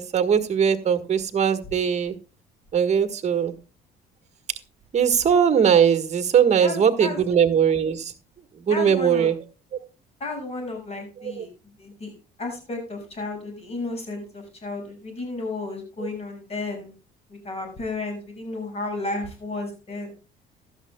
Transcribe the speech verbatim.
I'm going to wear it on Christmas Day. I'm going to. It's so nice. It's so nice. That's What a good that's memories. Good that's one of memory. that's one of like the, the the aspect of childhood, the innocence of childhood. We didn't know what was going on then with our parents. We didn't know how life was then.